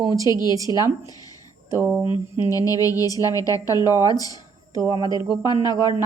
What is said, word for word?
পৌঁছে গিয়েছিলাম। তো নেমে গিয়েছিলাম, এটা একটা লজ। তো আমাদের গোপালনগর